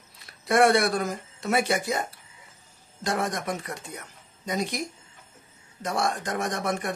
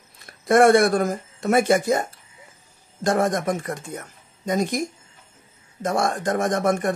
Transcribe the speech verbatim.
झगड़ा हो जाएगा दोनों में। तो मैं क्या किया, दरवाज़ा बंद कर दिया, यानी कि दवा दरवाज़ा बंद कर